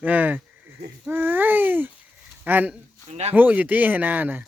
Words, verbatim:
เอออันหู้อยู่ที่ให้นาน่ะ